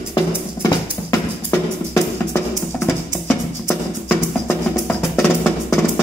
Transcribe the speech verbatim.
(no speech)